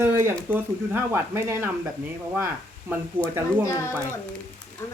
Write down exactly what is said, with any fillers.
เอออย่างตัว ศูนย์จุดห้า วัตต์ไม่แนะนำแบบนี้เพราะว่ามันกลัวจะร่วงลงไป